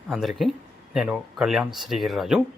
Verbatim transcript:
అందరికీ నేను కళ్యాణ్ శ్రీగిరిరాజు.